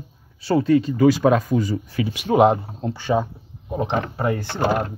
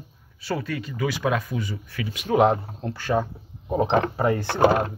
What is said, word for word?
Soltei aqui dois parafusos Phillips do lado. Vamos puxar, colocar para esse lado.